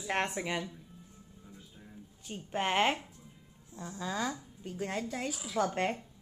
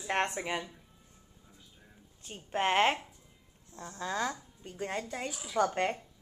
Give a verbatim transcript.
ass again. Cheek back. Uh-huh. Be good. Nice puppy.